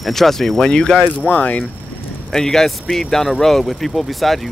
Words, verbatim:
And trust me, when you guys whine and you guys speed down a road with people beside you,